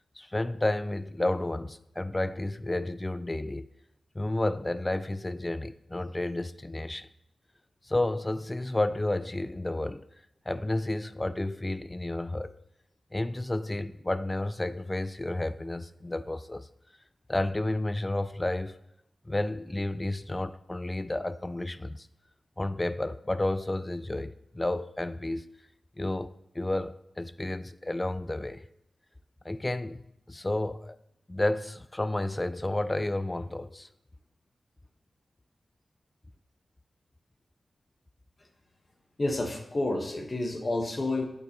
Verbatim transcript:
Spend time with loved ones and practice gratitude daily. Remember that life is a journey, not a destination. So, success is what you achieve in the world. Happiness is what you feel in your heart. Aim to succeed, but never sacrifice your happiness in the process. The ultimate measure of life well lived is not only the accomplishments on paper, but also the joy, love, and peace you your experience along the way. I can so that's from my side. So, what are your more thoughts? Yes, of course. It is also